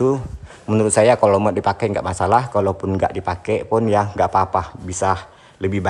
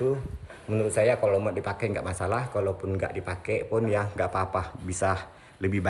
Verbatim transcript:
Menurut saya kalau mau dipakai nggak masalah, kalaupun nggak dipakai pun ya nggak apa-apa, bisa lebih baik.